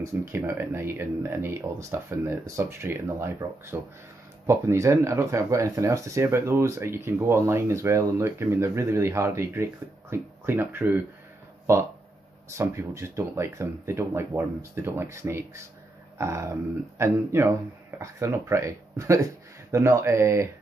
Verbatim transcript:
and came out at night and, and ate all the stuff in the, the substrate and the live rock. So popping these in. I don't think I've got anything else to say about those. You can go online as well and look. I mean, they're really, really hardy, great clean, clean-up crew, but some people just don't like them. They don't like worms, they don't like snakes, um, and you know, they're not pretty. They're not uh,